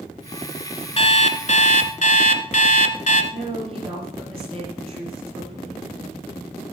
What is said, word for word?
No, he don't, but mistake the truth totally.